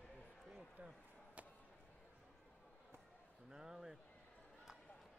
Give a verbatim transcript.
Aspetta. Finale.